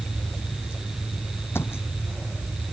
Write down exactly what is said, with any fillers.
(no speech)